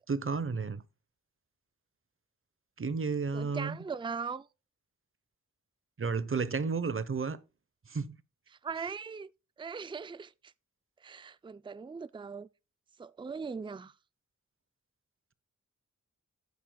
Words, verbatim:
Tôi có rồi nè, kiểu như Sữa ờ, trắng được không? rồi là tôi là trắng muốt là bà thua á. Ấy. Bình tĩnh từ từ. Sữa gì nhờ?